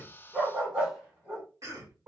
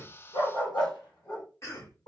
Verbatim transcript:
(no speech)